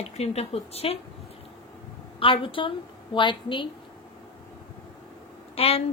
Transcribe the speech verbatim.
ক্রিমটা হচ্ছে আরবুটন whitening and